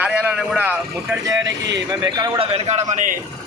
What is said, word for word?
కార్యాలయాన్ని కూడా ముట్టడి చేయడానికి మేము ఎక్కడ కూడా వెనకాడమని